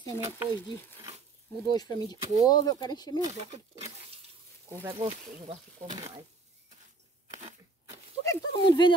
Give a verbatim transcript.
semente hoje de... Mudou hoje pra mim de couve, eu quero encher minha boca de couve. Couve é gostoso, eu gosto de couve mais. Por que que todo mundo vende